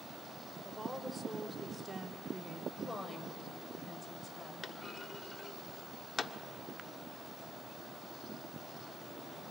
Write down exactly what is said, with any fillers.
Of all the souls that stand created, climb into his path.